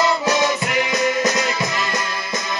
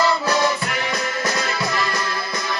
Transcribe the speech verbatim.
(no speech)